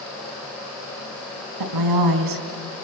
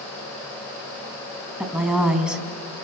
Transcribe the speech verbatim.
Shut my eyes.